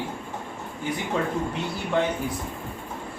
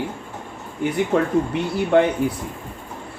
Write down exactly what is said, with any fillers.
is equal to B E by E C.